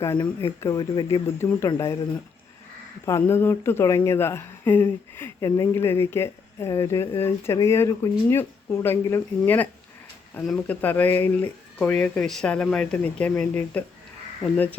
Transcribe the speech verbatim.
ക്കാനും ഒക്കെ ഒരു വലിയ ബുദ്ധിമുട്ടുണ്ടായിരുന്നു. അപ്പം അന്ന് തൊട്ട് തുടങ്ങിയതാണ് എന്നെങ്കിലും എനിക്ക് ഒരു ചെറിയൊരു കുഞ്ഞു കൂടെങ്കിലും ഇങ്ങനെ നമുക്ക് തറയിൽ കോഴിയൊക്കെ വിശാലമായിട്ട് നിൽക്കാൻ വേണ്ടിയിട്ട് ഒന്ന്